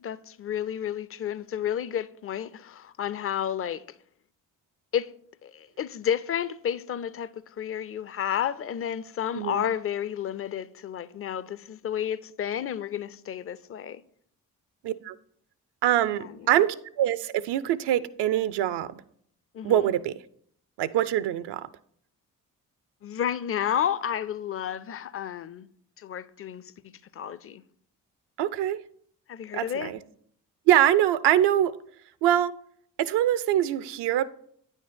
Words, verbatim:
That's really, really true. And it's a really good point on how like it it's different based on the type of career you have. And then some Mhm. are very limited to like, no, this is the way it's been and we're gonna stay this way. Yeah. Um, Yeah, yeah. I'm curious if you could take any job, what would Mm-hmm. it be? Like, what's your dream job? Right now, I would love um to work doing speech pathology. Okay, Have you heard of that's nice. it? Yeah, I know I know well, it's one of those things you hear